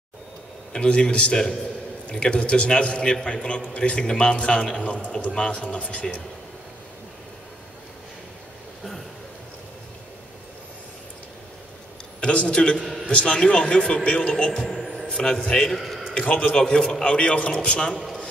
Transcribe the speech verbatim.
En dan zien we de sterren. En ik heb het er tussenuit geknipt, maar je kan ook richting de maan gaan en dan op de maan gaan navigeren. En dat is natuurlijk, we slaan nu al heel veel beelden op vanuit het heden. Ik hoop dat we ook heel veel audio gaan opslaan.